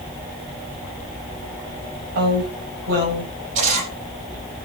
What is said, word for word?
Oh, well...